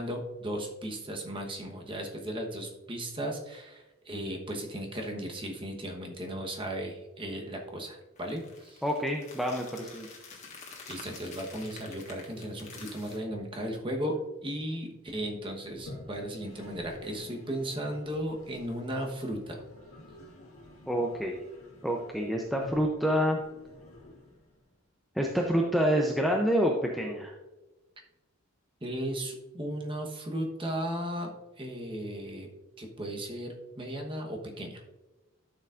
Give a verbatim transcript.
dos pistas máximo. Ya después de las dos pistas, eh, pues se tiene que rendir si definitivamente no sabe eh, la cosa, ¿vale? Ok, va, me parece. Listo, entonces va a comenzar yo para que entiendas un poquito más la dinámica del juego y eh, entonces va de la siguiente manera. Estoy pensando en una fruta. Ok, ok, esta fruta... ¿Esta fruta es grande o pequeña? Es una fruta eh, que puede ser mediana o pequeña.